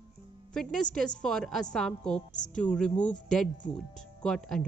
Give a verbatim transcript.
Fitness test for Assam cops to remove dead wood got underway.